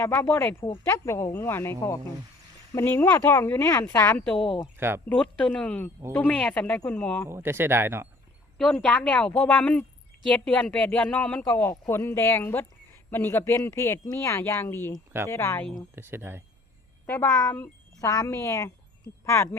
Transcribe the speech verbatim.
แต่ว่าบ่ได้ผูกจักโตงัวในคอกมันนี่งัวทองอยู่ในหันสามตัวดุดตัวหนึ่งตัวแม่สำได้คุณหมอจะเสียดายเนาะจนจากเดียวเพราะว่ามันเจ็ดเดือนแปดเดือนนอกมันก็ออกขนแดงเบิดมันนี่ก็เป็นเพศเมียอย่างดีเสียดายจะเสียดายแต่ว่าสามแม่ผาด